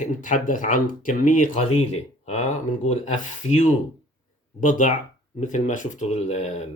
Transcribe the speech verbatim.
نتحدث عن كمية قليلة، ها بنقول a few بضع مثل ما شفتوا